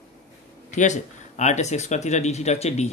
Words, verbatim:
ঠিক আছে, আর একটা sec square theta D theta হচ্ছে ডি।